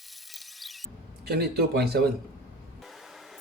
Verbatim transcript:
twenty-two point seven.